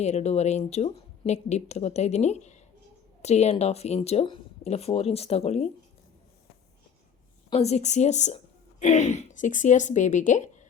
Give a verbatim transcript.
ಎರಡೂವರೆ ಇಂಚು neck deep ತಗೋತಾ ಇದ್ದೀನಿ. ತ್ರೀ ಆ್ಯಂಡ್ ಹಾಫ್ ಇಂಚು ಇಲ್ಲ ಫೋರ್ ಇಂಚ್ ತಗೊಳ್ಳಿ. ಒಂದು ಸಿಕ್ಸ್ ಇಯರ್ಸ್ ಸಿಕ್ಸ್ ಇಯರ್ಸ್ ಬೇಬಿಗೆ